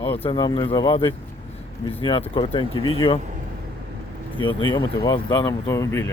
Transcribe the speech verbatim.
Але це нам не завадить відзняти коротеньке відео і ознайомити вас з даним автомобілем.